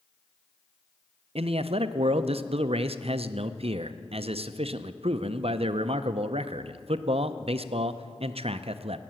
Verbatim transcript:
In the athletic world, this little race has no peer, as is sufficiently proven by their remarkable record in football, baseball, and track athletics.